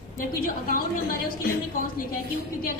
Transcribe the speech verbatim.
जबकि जो account number है उसके लिए हमने कॉस्ट लिखा है, क्यों? क्योंकि